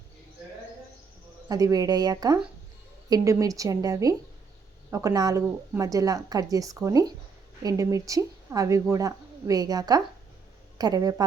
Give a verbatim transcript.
అది వేడయ్యాక ఎండుమిర్చి అండి, అవి ఒక నాలుగు మధ్యలో కట్ చేసుకొని ఎండుమిర్చి అవి కూడా వేగాక కరివేపాకు